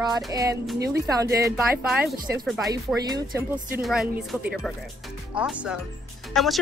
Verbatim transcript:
And newly founded B Y F I, which stands for Bayou For You, Temple Student Run Musical Theater Program. Awesome. And what's your